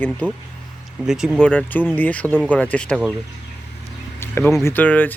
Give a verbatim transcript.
কিন্তু bleaching powder চুন দিয়ে শোধন করার চেষ্টা করবে। এবং ভিতরে রয়েছে